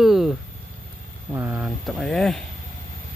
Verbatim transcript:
Mantap ya.